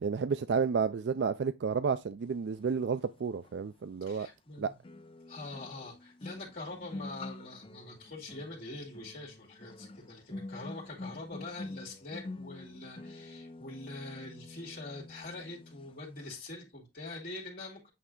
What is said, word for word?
يعني ما بحبش اتعامل مع بالذات مع قفال الكهرباء، عشان دي بالنسبه لي الغلطه بفوره، فاهم؟ فاللي هو لا. اه اه لان الكهرباء ما ما, ما بدخلش جامد ايه الوشاش والحاجات زي كده، لكن الكهرباء ككهرباء بقى الاسلاك وال والفيشه اتحرقت وبدل السلك وبتاع، ليه؟ لانها ممكن